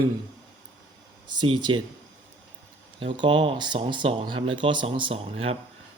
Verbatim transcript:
หนึ่ง สี่ เจ็ดแล้วก็สอง สองนะครับแล้วก็สอง สองนะครับ